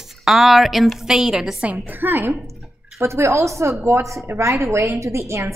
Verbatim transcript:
r and theta at the same time, but we also got right away into the answer.